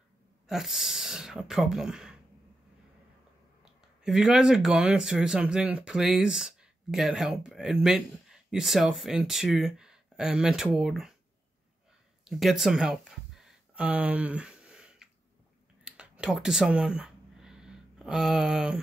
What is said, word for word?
That's a problem. If you guys are going through something, please get help. Admit yourself into a mental ward. Get some help. Um, talk to someone. Uh,